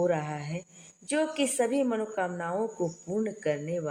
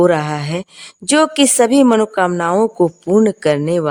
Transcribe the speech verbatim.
हो रहा है, जो कि सभी मनोकामनाओं को पूर्ण करने वाला